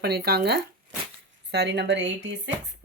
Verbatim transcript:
பண்ணியிருக்காங்க. Sorry number eighty six.